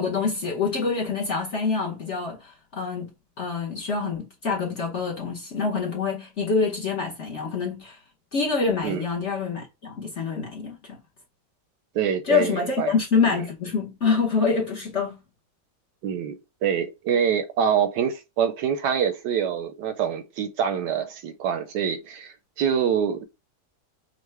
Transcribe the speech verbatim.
个东西，我这个月可能想要三样比较，嗯、呃、嗯、需要很价格比较高的东西，那我可能不会一个月直接买三样，可能第一个月买一样，第二个月买一样，第三个月买一样，这样子。对这有什么对，叫延迟满足是吗？我也不知道。嗯，对，因为啊、呃我平时我平常也是有那种记账的习惯，所以就